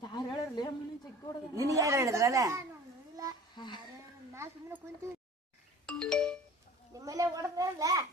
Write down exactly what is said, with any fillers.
ನಿನಗೆ ಯಾರು ಹೇಳಿದ್ರಲ್ಲ ನಿಮ್ಮನೆ ಹೊಡೆದ್ರಲ್ಲ